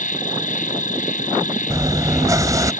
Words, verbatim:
(no speech)